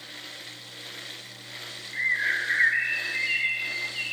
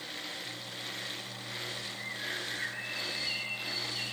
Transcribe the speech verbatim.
(no speech)